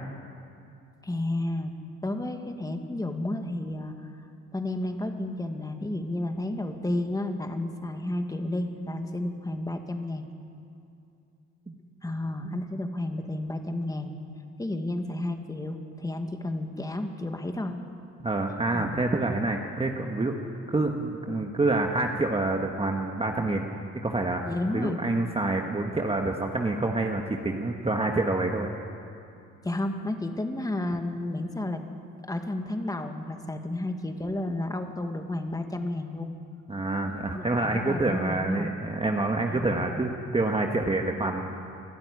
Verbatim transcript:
À, đối với cái thẻ tín dụng á, thì, ờ, bên em đang có chương trình là ví dụ như là tháng đầu tiên á, là anh xài hai triệu đi, là anh sẽ được hoàn ba trăm ngàn. Ờ, anh sẽ được hoàn tiền ba trăm ngàn. Ví dụ như anh xài hai triệu thì anh chỉ cần trả một triệu bảy thôi. Ờ, à, thế tức là thế này, thế cậu- ví dụ cứ cứ là hai triệu là được hoàn ba trăm nghìn, thì có phải là Dạ đúng ví dụ rồi. anh xài bốn triệu là được sáu trăm nghìn không, hay là chỉ tính cho hai triệu đầu đấy thôi? Dạ không, nó chỉ tính ha, miễn sao là ở trong tháng đầu là xài từ hai triệu trở lên là auto được hoàn ba trăm ngàn luôn. À, thế mà anh cứ tưởng là Đúng không? em nói anh cứ tưởng là cứ tiêu hai triệu thì được hoàn